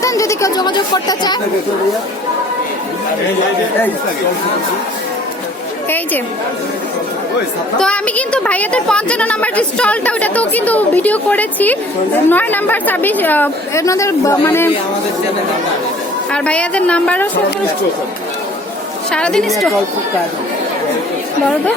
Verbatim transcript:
যদি কেউ যোগাযোগ করতে চায়, এই যে তো আমি কিন্তু ভাইয়াদের পঞ্চান্ন নাম্বার যে স্টলটা ওটাতেও কিন্তু ভিডিও করেছি, নয় নাম্বার সার্ভিস ওনাদের মানে, আর ভাইয়াদের নাম্বার সারাদিন স্টল বলো তো।